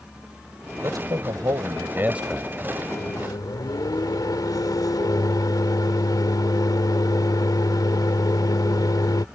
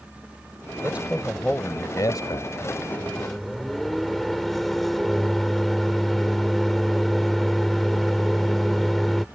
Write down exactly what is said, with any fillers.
Let's poke a hole in your gas bag.